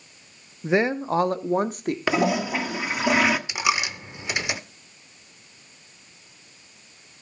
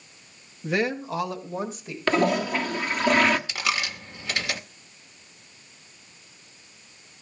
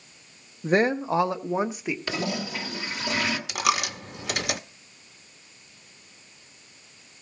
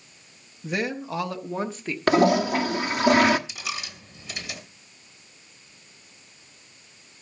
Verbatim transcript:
Then, all at once, the